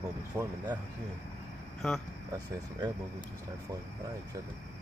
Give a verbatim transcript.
Bubbles forming now too. Huh? I said some air bubbles just started forming. I ain't tripping.